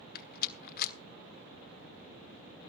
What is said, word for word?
(no speech)